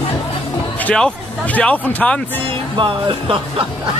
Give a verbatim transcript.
Steh auf, steh auf und tanz!